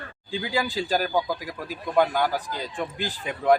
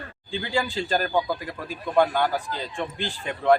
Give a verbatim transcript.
Tibetan শিলচরের পক্ষ থেকে প্রদীপ কুমার নাথ আজকে চব্বিশ ফেব্রুয়ারি